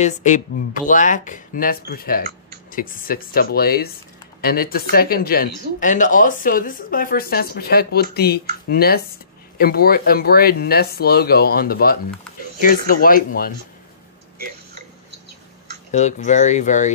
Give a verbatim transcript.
is a black Nest Protect. Takes the six double A's, and it's a second gen. And also, this is my first Nest Protect with the Nest embroidered, embroidered Nest logo on the button. Here's the white one. They look very, very